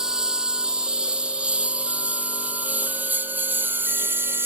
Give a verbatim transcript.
(no speech)